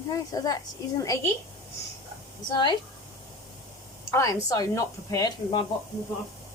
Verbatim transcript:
Okay, so that is an eggie inside. I am so not prepared with my, with my